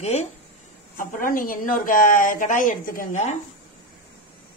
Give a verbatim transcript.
அப்புறம் நீங்க இன்னொரு கடாய் எடுத்துக்கோங்க.